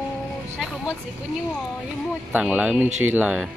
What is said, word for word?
tặng lại mình chỉ là